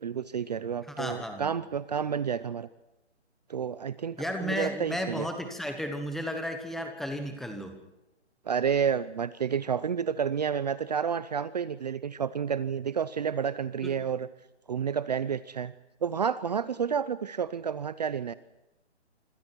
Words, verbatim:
बिल्कुल सही कह रहे हो आप, हाँ तो काम हाँ। काम बन जाएगा हमारा। तो आई थिंक यार मैं मुझे लगता है ये मैं सही है। बहुत एक्साइटेड हूँ, मुझे लग रहा है कि यार कल ही निकल लो। अरे मत, लेकिन शॉपिंग भी तो करनी है हमें। मैं तो चाह रहा हूँ आज शाम को ही निकले, लेकिन शॉपिंग करनी है। देखो ऑस्ट्रेलिया बड़ा कंट्री है और घूमने का प्लान भी अच्छा है। तो वहाँ वहाँ का सोचा आपने कुछ शॉपिंग का, वहाँ क्या लेना है?